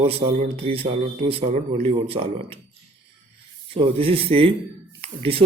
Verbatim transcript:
four solvent, three solvent, two solvent, only one solvent. So this is the dissociation